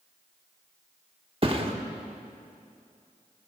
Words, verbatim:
(no speech)